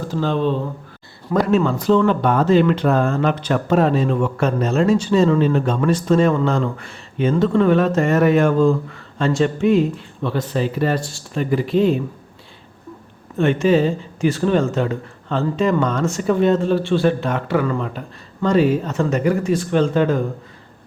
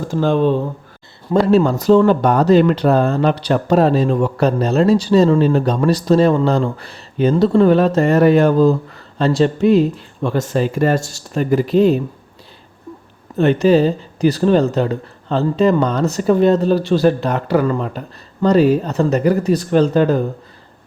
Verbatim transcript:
అవుతున్నావు? మరి నీ మనసులో ఉన్న బాధ ఏమిట్రా? నాకు చెప్పరా. నేను ఒక్క నెల నుంచి నేను నిన్ను గమనిస్తూనే ఉన్నాను. ఎందుకు నువ్వు ఇలా తయారయ్యావు అని చెప్పి ఒక సైకియాట్రిస్ట్ దగ్గరికి అయితే తీసుకుని వెళ్తాడు. అంటే మానసిక వ్యాధులకు చూసే డాక్టర్ అన్నమాట. మరి అతని దగ్గరికి తీసుకువెళ్తాడు.